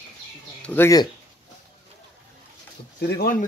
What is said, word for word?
तो देखिए त्रिकोण